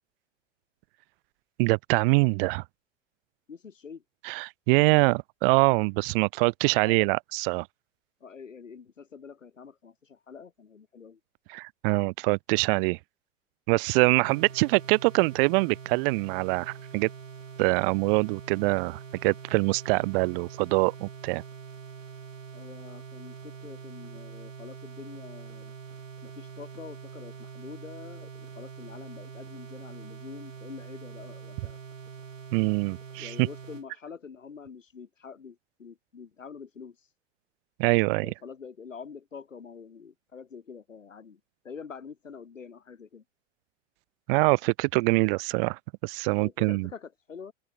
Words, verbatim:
ده بتاع مين ده؟ يوسف الشريف. ياه، اه بس ما اتفرجتش عليه لا الصراحة. اه يعني المسلسل ده لو كان يتعمل خمستاشر حلقة كان هيبقى حلو قوي. انا ما اتفرجتش عليه، بس ما حبيتش فكرته. كان تقريبا بيتكلم على حاجات، آه، امراض وكده، حاجات في المستقبل وفضاء وبتاع. هو كان فكرة ان خلاص الدنيا مفيش طاقة والطاقة بقت محدودة وخلاص العالم بقت أزمة زيادة عن اللزوم، فايه اللي هيبقى بقى وقتها؟ امم يعني وصلوا لمرحلة ان هما مش بيتح... بي- بي- بيتعاملوا بالفلوس. ايوه يعني ايوه. خلاص بقت العملة طاقة وما هو حاجات زي كده، فيعني تقريبا بعد مية سنة قدام أو حاجة زي كده. اه فكرته جميلة الصراحة، بس هي الفكرة ممكن. الفكرة كانت حلوة.